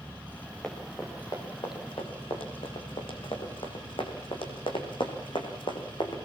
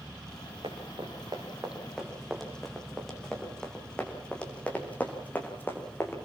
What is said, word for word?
(no speech)